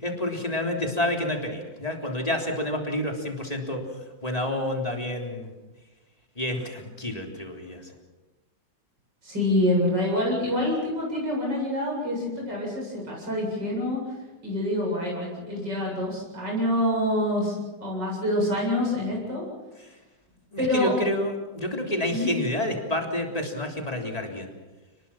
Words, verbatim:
es porque generalmente sabe que no hay peligro, ¿ya? Cuando ya se pone más peligro, es cien por ciento buena onda, bien, bien tranquilo, entre comillas. Sí, es verdad. Igual, igual el tipo tiene buena llegada, aunque siento que a veces se pasa de ingenuo. Y yo digo, guay, igual él lleva dos años o más de dos años en esto. Es que yo Pero creo, yo creo que la ingenuidad es parte del personaje para llegar bien.